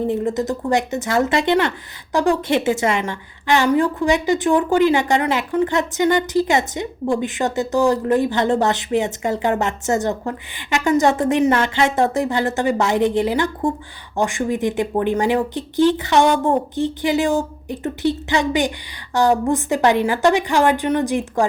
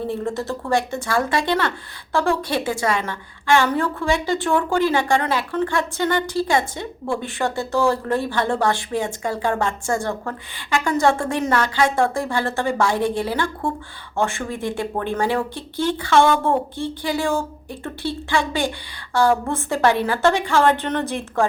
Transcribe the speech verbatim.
এগুলোতে তো খুব একটা ঝাল থাকে না, তবে ও খেতে চায় না। আর আমিও খুব একটা জোর করি না, কারণ এখন খাচ্ছে না ঠিক আছে, ভবিষ্যতে তো এগুলোই ভালোবাসবে আজকালকার বাচ্চা, যখন এখন যতদিন না খায় ততই ভালো। তবে বাইরে গেলে না খুব অসুবিধেতে পড়ি, মানে ওকে কি খাওয়াবো, কি খেলে ও একটু ঠিক থাকবে বুঝতে পারি না। তবে খাওয়ার জন্য জিদ করে।